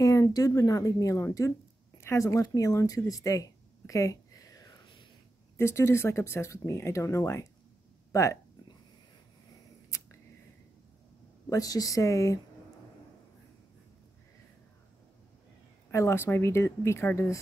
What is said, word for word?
And dude would not leave me alone. Dude hasn't left me alone to this day, okay? This dude is like obsessed with me. I don't know why. But let's just say I lost my V card to this